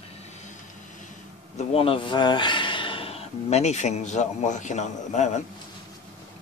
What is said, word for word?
the one of uh, many things that I'm working on at the moment.